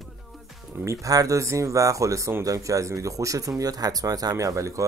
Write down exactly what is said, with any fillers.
میپردازیم و خلاصه امیدوارم که از این ویدیو خوشتون بیاد. حتما همین اولی کار